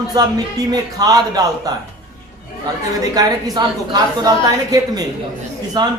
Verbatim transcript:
सब मिट्टी में खाद डालता है, डालते हुए देखा है ना किसान को, खाद तो डालता है ना खेत में। किसान